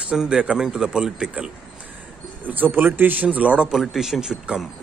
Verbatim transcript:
They are coming to the political. So politicians, a lot of politicians should come.